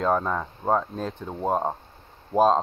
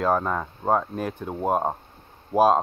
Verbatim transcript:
We are now right near to the water. Water